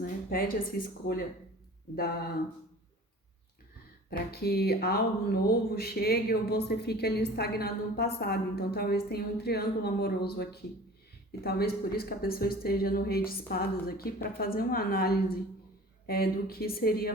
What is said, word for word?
né? Pede essa escolha da... para que algo novo chegue ou você fique ali estagnado no passado. Então, talvez tenha um triângulo amoroso aqui. E talvez por isso que a pessoa esteja no Rei de Espadas aqui, para fazer uma análise é, do que seria